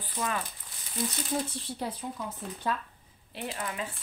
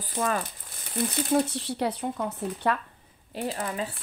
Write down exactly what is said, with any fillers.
soit une petite notification quand c'est le cas. Et euh, merci